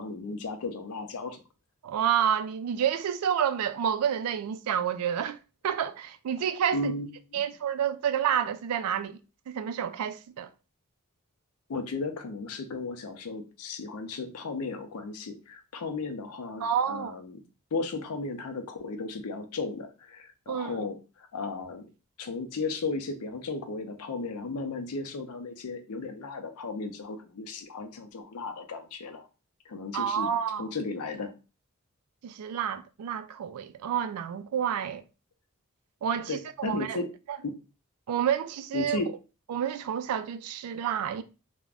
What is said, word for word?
里面加各种辣椒什么。哇，你你觉得是受了某某个人的影响？我觉得你最开始接触的这个辣的是在哪里？是什么时候开始的？我觉得可能是跟我小时候喜欢吃泡面有关系。泡面的话，哦呃、多数泡面它的口味都是比较重的，然后、嗯、呃，从接受一些比较重口味的泡面，然后慢慢接受到那些有点辣的泡面之后，可能就喜欢上这种辣的感觉了，可能就是从这里来的。哦、就是辣的辣口味的哦，难怪。我其实我们我们其实我们是从小就吃辣。